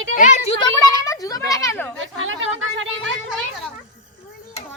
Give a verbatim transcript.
জুতো পরে কেন জুতো পরে কেন